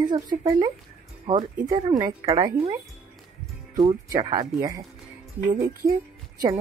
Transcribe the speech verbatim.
सबसे पहले, और इधर हमने कढ़ाई में दूध चढ़ा दिया है। ये देखिए चने